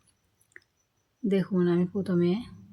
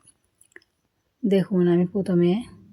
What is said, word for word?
দেখুন আমি প্রথমে